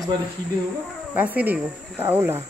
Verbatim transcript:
Basi digo, tahu lah.